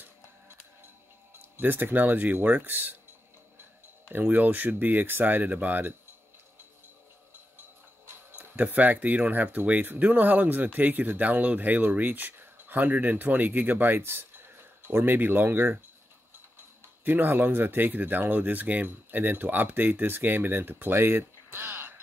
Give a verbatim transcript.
This technology works, and we all should be excited about it. The fact that you don't have to wait. Do you know how long it's going to take you to download Halo Reach? one hundred twenty gigabytes or maybe longer. Do you know how long it's going to take you to download this game and then to update this game and then to play it?